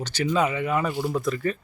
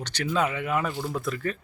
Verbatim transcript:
ஒரு சின்ன அழகான குடும்பத்திற்கு